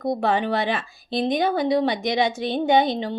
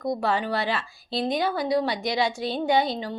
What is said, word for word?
ಭಾನುವಾರ ಇಂದಿನ ಒಂದು ಮಧ್ಯರಾತ್ರಿಯಿಂದ ಇನ್ನು